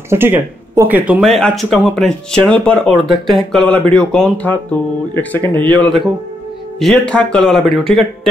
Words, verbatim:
तो ठीक है, ओके। तो मैं आ चुका हूँ अपने चैनल पर और देखते हैं कल वाला वीडियो कौन था। तो एक सेकंड, ये वाला देखो, ये था कल वाला वीडियो, ठीक है।